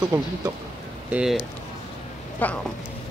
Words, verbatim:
Tutto convinto e pam!